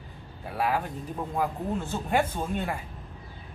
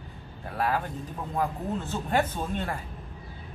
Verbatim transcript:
cả lá và những cái bông hoa cũ nó rụng hết xuống như này.